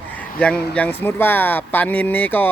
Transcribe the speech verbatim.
อย่างอย่างสมมติว่าปลานิลนี้ก็